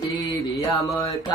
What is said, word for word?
Baby, I'm a